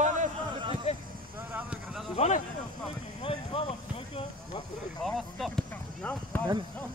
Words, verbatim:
Ivane? Ivane, stop.